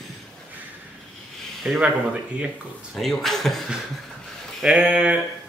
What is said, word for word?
Hej och välkomna till Ekot. Hej och... eh,